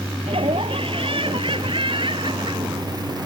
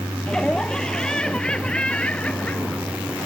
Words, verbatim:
(no speech)